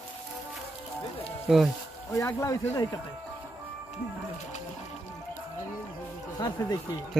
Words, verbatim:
ওই ওই আগলা হইছে যাই কাটে সারছে দেখি